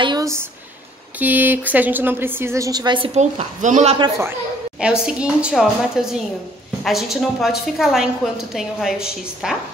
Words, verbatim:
que se a gente não precisa, a gente vai se poupar. Vamos lá pra fora. É o seguinte, ó, Mateuzinho, a gente não pode ficar lá enquanto tem o raio-x, tá?